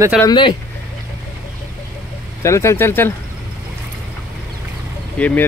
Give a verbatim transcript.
चल अंदर चल चल चल चल ये मेरे